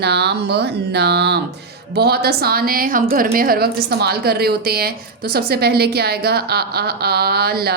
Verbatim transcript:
नाम, नाम बहुत आसान है, हम घर में हर वक्त इस्तेमाल कर रहे होते हैं। तो सबसे पहले क्या आएगा, आ आ आ ला